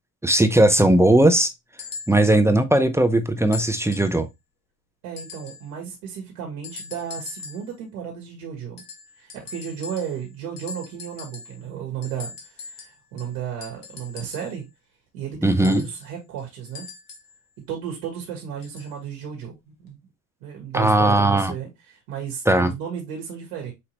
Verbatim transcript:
Eu sei que elas são boas, mas ainda não parei pra ouvir porque eu não assisti JoJo. É, então, mais especificamente da segunda temporada de JoJo. É porque JoJo é JoJo no Kimi Onabuken, né? O nome da, o nome da, o nome da série. E ele tem Uhum. vários recortes, né? E todos, todos os personagens são chamados de JoJo. Não é spoiler pra Ah, você, mas os tá. nomes deles são diferentes.